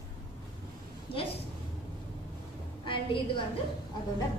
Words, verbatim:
S. And இது வந்து அதோட